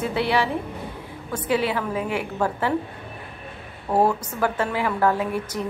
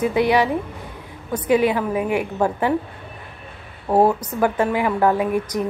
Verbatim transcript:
तैयार है। उसके लिए हम लेंगे एक बर्तन और उस बर्तन में हम डालेंगे चीनी।